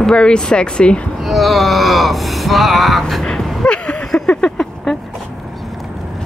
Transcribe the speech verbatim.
Very sexy. Oh, fuck.